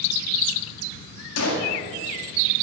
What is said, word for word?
(no speech)